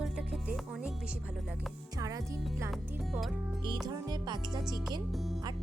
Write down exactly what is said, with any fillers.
ঝোলটা খেতে অনেক বেশি ভালো লাগে। সারাদিন ক্লান্তির পর এই ধরনের পাতলা চিকেন আর